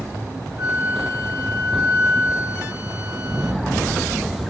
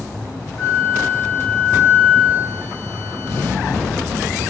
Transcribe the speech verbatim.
(no speech)